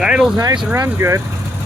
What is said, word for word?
Idle's nice and runs good.